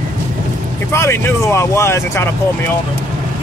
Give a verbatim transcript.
He probably knew who I was and tried to pull me over.